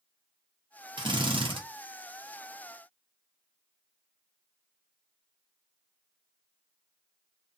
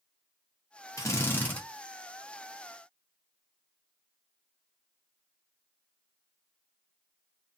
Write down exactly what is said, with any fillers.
(no speech)